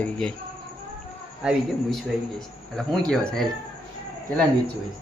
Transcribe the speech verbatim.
આવી ગઈ આવી ગઈ મૂછ આવી ગઈ એટલે હું કેવો છે પેલા વેચવું હોય